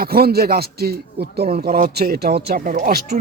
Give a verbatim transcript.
এখন যে গাছটি উত্তোলন করা হচ্ছে এটা হচ্ছে আপনার অস্ট্রেলিয়া